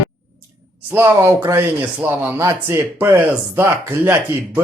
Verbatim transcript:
Слава Україні, слава нації, пизда, клятій